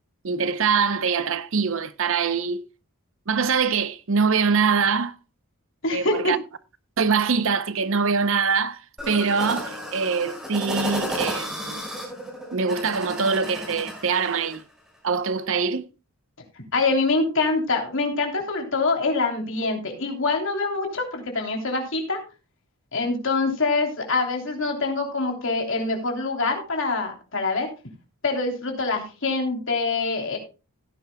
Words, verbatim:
interesante y atractivo de estar ahí. Más allá de que no veo nada, eh, porque soy bajita, así que no veo nada, pero eh, sí eh, me gusta como todo lo que se, se arma ahí. ¿A vos te gusta ir? Ay, a mí me encanta, me encanta sobre todo el ambiente. Igual no veo mucho porque también soy bajita, entonces a veces no tengo como que el mejor lugar para, para ver, pero disfruto la gente,